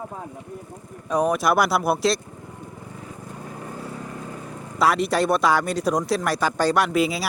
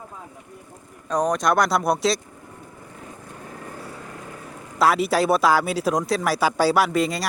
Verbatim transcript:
าวบ้านกับพี่ของกิ๊กโอ้ชาวบ้านทำของเจ๊กตาดีใจบ่ตาไม่ได้ถนนเส้นใหม่ตัดไปบ้านเบงง่าย